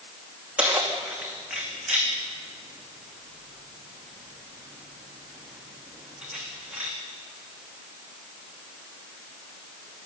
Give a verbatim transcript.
(no speech)